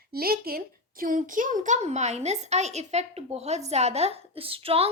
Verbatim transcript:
लेकिन क्योंकि उनका माइनस आई इफ़ेक्ट बहुत ज़्यादा स्ट्रॉन्ग